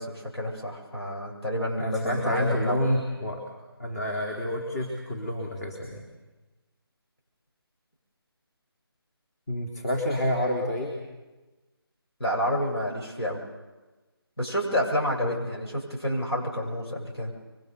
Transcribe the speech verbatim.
مش فاكرها بصراحة، فتقريبا أنا بس سمعت عن عارف الأول. اليوم وأنا ريواتشت كلهم أساسا يعني. متتفرجش على حاجة عربي طيب؟ لا العربي ماليش فيه أوي، بس شفت أفلام عجبتني، يعني شفت فيلم حرب كرموز قبل كده.